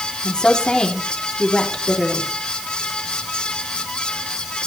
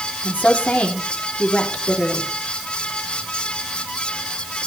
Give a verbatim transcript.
And so saying, he wept bitterly.